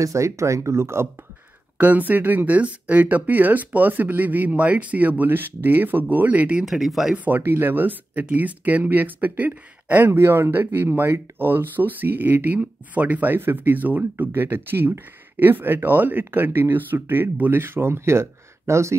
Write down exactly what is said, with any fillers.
side trying to look up. Considering this, it appears possibly we might see a bullish day for gold. Eighteen thirty-five forty levels at least can be expected, and beyond that we might also see eighteen forty-five fifty zone to get achieved if at all it continues to trade bullish from here. Now see